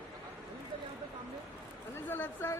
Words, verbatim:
left side